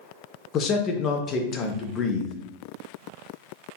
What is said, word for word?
Cosette did not take time to breathe.